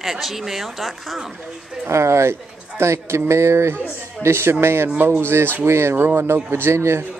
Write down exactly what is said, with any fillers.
at gmail dot com. All right. Thank you, Mary. This your man Moses. We're in Roanoke, Virginia.